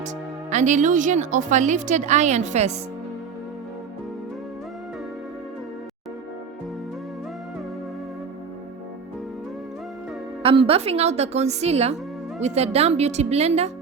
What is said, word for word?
and illusion of a lifted iron face. I'm buffing out the concealer with a Damn Beauty blender